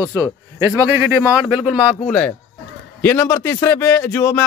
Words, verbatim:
दोस्तों इस बकरी की डिमांड बिल्कुल माकूल है। ये नंबर तीसरे पे जो मैं